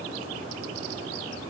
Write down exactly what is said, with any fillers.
(no speech)